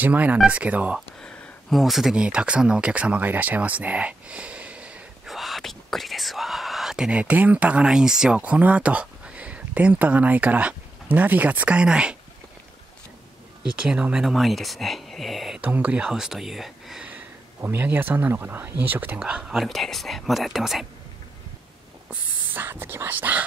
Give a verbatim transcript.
じまえなんですけど、もうすでにたくさんのお客様がいらっしゃいますね。うわー、びっくりですわー。でね、電波がないんですよ。この後、電波がないから、ナビが使えない。池の目の前にですね、えー、どんぐりハウスという、お土産屋さんなのかな、飲食店があるみたいですね。まだやってません。さあ、着きました。